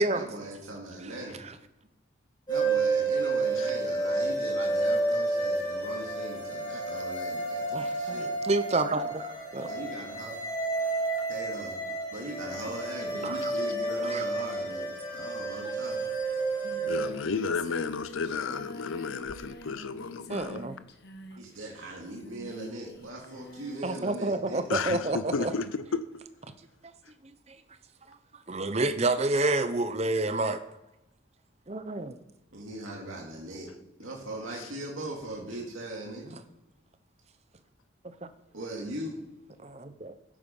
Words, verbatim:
Yeah. That boy ain't talking about nothing. That boy, anyway, I ain't gonna lie. He just like to have a conversation and want to sing to that old lady. What you talking about? But you got to talk. Hey, uh, but you got a whole act. You need to get up there hard. Oh, what's up? Yeah, man. You know that man don't stay down here, man. That man ain't finna push up on nobody. Mm-hmm. He's that kind of meat being like that. Why fuck you? Lynette got their ass whooped last night. Mm-hmm. You heard about Lynette. Your folks like kill both for a bitch ass nigga. Well, you.